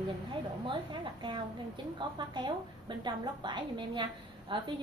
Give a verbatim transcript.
Nhìn thấy độ mới khá là cao nên chính có khóa kéo bên trong lót vải giùm em nha. Ở phía